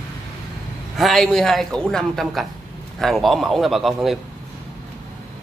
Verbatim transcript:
hai mươi hai củ năm trăm cành, hàng bỏ mẫu nha bà con thân yêu.